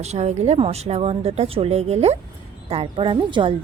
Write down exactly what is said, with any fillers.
কষা হয়ে গেলে মশলা গন্ধটা চলে গেলে তারপর আমি জল